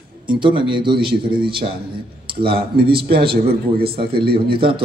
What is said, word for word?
Intorno ai miei dodici tredici anni, la, mi dispiace per voi che state lì ogni tanto